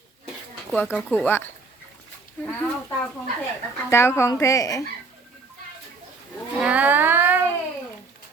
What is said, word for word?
ขัวกับขัวเตาของแท้อ้าว